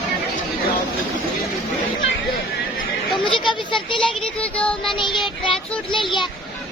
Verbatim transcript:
तो मुझे कभी सर्दी लग रही थी तो मैंने ये ट्रैक सूट ले लिया।